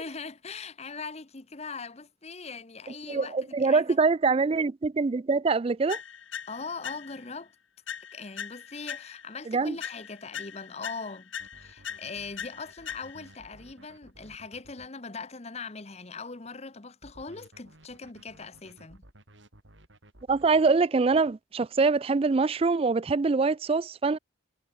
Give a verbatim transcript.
عيب عليكِ كده بُصّي يعني أنتِ أي وقت أنتِ تبقي جربتِ عايزة طيب تعملي chicken piccata قبل كده؟ آه، آه جرّبت. يعني بُصّي عملت كل بجد؟ حاجة تقريبًا آه. آآ دي أصلًا أول تقريبًا الحاجات اللي أنا بدأت إن أنا أعملها، يعني أول مرّة طبخت خالص كانت chicken piccata أساسًا. أنا أصلًا عايزة أقول لِك إن أنا شخصية بتحب الmushroom وبتحب الwhite sauce فأنا